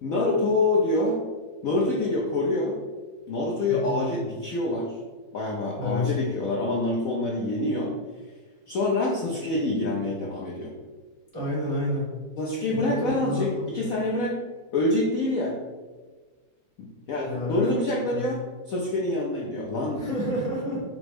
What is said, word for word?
Naruto diyor. Naruto geliyor, koruyor. Naruto'yu ağaca dikiyorlar. Baya baya ağaca Evet. dikiyorlar ama Naruto onları yeniyor. Sonra Sasuke ile ilgilenmeye devam ediyor. Aynen aynen. Sasuke'yi bırak lan azıcık. İki saniye bırak. Ölecek değil ya. Yani Naruto Evet. bıçaklanıyor. Sasuke'nin yanına gidiyor. Lan